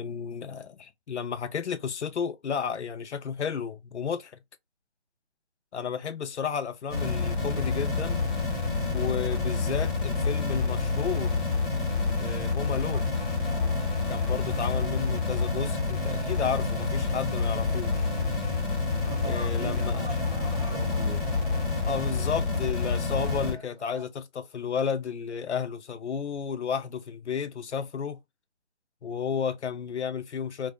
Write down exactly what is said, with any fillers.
إن لمّا حكيت لي قصته لأ، يعني شكله حلو ومضحك. أنا باحب الصراحة الأفلام الكوميدي جدًا، وبالذات الفيلم المشهور آآ Home Alone كان برضه اتعمل منه كذا جزء، أنت أكيد عارفه ما فيش حد ما يعرفوش. آه طبعًا، آآ لمّا كلّنا عارفينه. آه بالضبط، العصابة اللي كانت عايزة تخطف الولد اللي أهله سابوه لوحده في البيت وسافروا، وهو كان بيعمل فيهم شوية